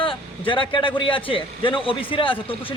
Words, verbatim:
যারা ক্যাটাগরি আছে যেন ওবিসিরা আছে তপশিলি